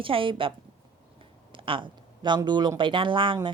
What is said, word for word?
ใช่แบบอ่าลองดูลงไปด้านล่างนะ